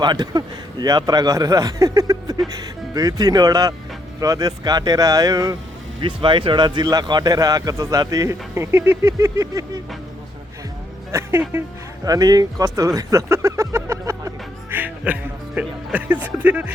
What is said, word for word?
बाटो यात्रा गरेर दुई तिनवटा प्रदेश काटेर आयो, बिस बाइसवटा जिल्ला कटेर आएको छ साथी। अनि कस्तो हुँदैछ त